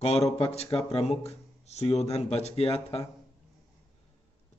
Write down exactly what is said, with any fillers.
कौरव पक्ष का प्रमुख सुयोधन बच गया था।